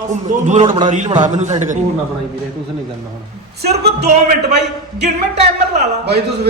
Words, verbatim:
ਦੂਰ ਬਣਾ ਰੀਲ ਬਣਾ ਮੈਨੂੰ ਸੈਂਡ ਕਰੀ। ਹੋਰ ਨਾ ਬਣਾਈ ਵੀਰੇ, ਕੁਛ ਨਹੀਂ ਕਰਨਾ ਹੁਣ, ਸਿਰਫ ਦੋ ਮਿੰਟ ਬਾਈ, ਗਿਣ ਮੈਂ ਟਾਈਮਰ ਲਾ ਲਾ ਬਾਈ। ਤੂੰ